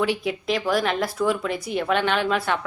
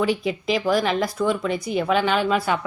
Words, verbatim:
பொடி கெட்டே போது நல்லா ஸ்டோர் பண்ணி வச்சு எவ்வளோ நாள் சாப்பிட